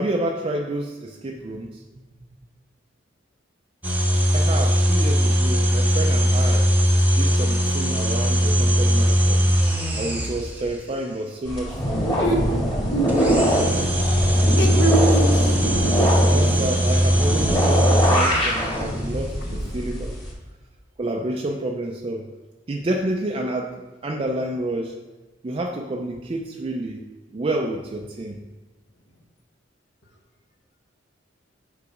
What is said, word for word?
Have you ever tried those escape rooms? I have two years ago. My friend and I did something around the haunted mansion, and it was terrifying but so much fun. So I have always wanted to try it, and I would love the feeling of collaboration problem solved. It definitely an ad- underlying rush. You have to communicate really well with your team.